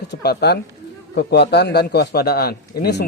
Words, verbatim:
kecepatan, kekuatan, dan kewaspadaan. Ini hmm.